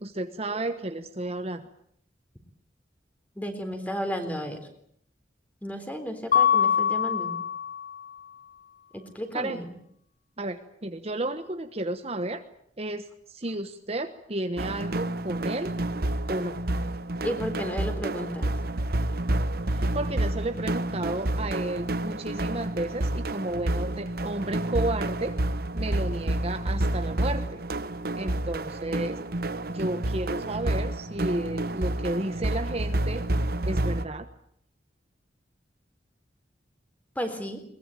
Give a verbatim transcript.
Usted sabe de qué le estoy hablando. ¿De qué me estás hablando? A ver. No sé, no sé para qué me estás llamando. Explícame. Karen, a ver, mire, yo lo único que quiero saber es si usted tiene algo con él o no. ¿Y por qué no se lo pregunta? Porque ya se lo he preguntado a él muchísimas veces y como buen hombre cobarde me lo niega hasta la muerte. Entonces yo quiero saber si lo que dice la gente es verdad. Pues sí,